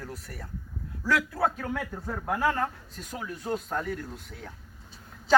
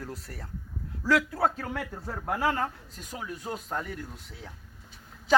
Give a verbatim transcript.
de l'océan. Le trois kilomètres vers Banana, ce sont les eaux salées de l'océan.